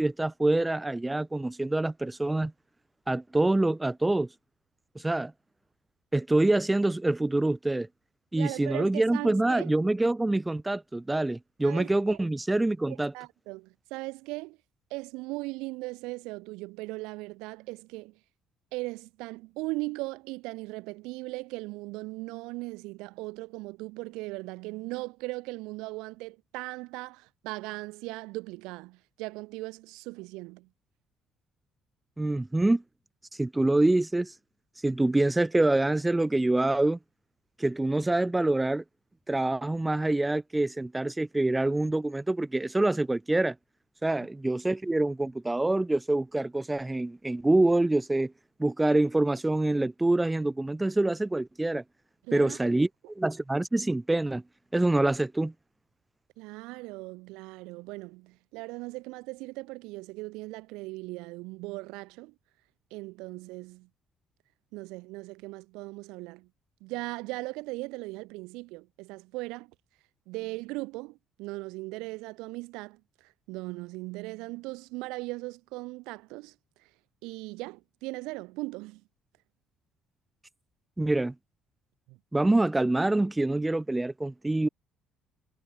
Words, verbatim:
está afuera, allá, conociendo a las personas, a todos, lo, a todos. O sea, estoy haciendo el futuro de ustedes. Y claro, si no lo quieren, pues nada, yo me quedo con mis contactos, dale. Yo me quedo con mi cero y mi contacto. Exacto. ¿Sabes qué? Es muy lindo ese deseo tuyo, pero la verdad es que eres tan único y tan irrepetible que el mundo no necesita otro como tú, porque de verdad que no creo que el mundo aguante tanta vagancia duplicada. Ya contigo es suficiente. Uh-huh. Si tú lo dices, si tú piensas que vagancia es lo que yo hago, que tú no sabes valorar trabajo más allá que sentarse y escribir algún documento, porque eso lo hace cualquiera. O sea, yo sé escribir en un computador, yo sé buscar cosas en, en Google, yo sé buscar información en lecturas y en documentos, eso lo hace cualquiera. Pero salir, relacionarse sin pena, eso no lo haces tú. Claro, claro. Bueno, la verdad no sé qué más decirte porque yo sé que tú tienes la credibilidad de un borracho, entonces no sé, no sé qué más podemos hablar. Ya, ya lo que te dije, te lo dije al principio, estás fuera del grupo, no nos interesa tu amistad, no nos interesan tus maravillosos contactos y ya, tienes cero, punto. Mira, vamos a calmarnos, que yo no quiero pelear contigo.